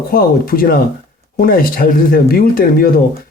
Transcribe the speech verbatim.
코하고 부지나 호나이 씨 잘 들으세요. 미울 때는 미워도